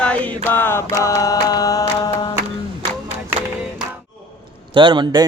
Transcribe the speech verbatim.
साई बाबा. तर मंडळी